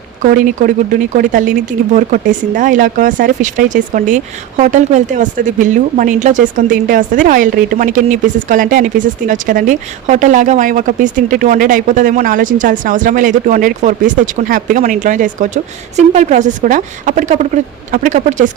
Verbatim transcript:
కోడిని కోడిగుడ్డుని కోడి తల్లిని తిని బోర్ కొట్టేసిందా? ఇలా ఒకసారి ఫిష్ ఫ్రై చేసుకోండి. హోటల్కి వెళ్తే వస్తుంది బిల్లు, మన ఇంట్లో చేసుకొని తింటే వస్తుంది రాయల్ రేటు. మనకి ఎన్ని పీసెస్ కావాలంటే అన్ని పీసెస్ తినొచ్చు కదండి. హోటల్ లాగా ఒక పీస్ తింటే టూ హండ్రెడ్ అయిపోతుందేమో అని ఆలోచించాల్సిన అవసరమే లేదు. టూ హండ్రెడ్కి ఫోర్ పీస్ తెచ్చుకుని హ్యాపీగా మన ఇంట్లోనే చేసుకోవచ్చు. సింపుల్ ప్రాసెస్ కూడా, అప్పటికప్పుడు అప్పటికప్పుడు చేసుకోవచ్చు.